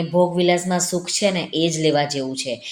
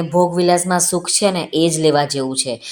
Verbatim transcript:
ભોગવિલાસમાં સુખ છે ને એ જ લેવા જેવું છે.